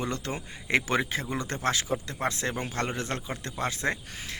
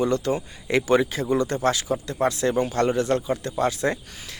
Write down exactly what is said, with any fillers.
মূলত এই পরীক্ষাগুলোতে পাশ করতে পারছে এবং ভালো রেজাল্ট করতে পারছে।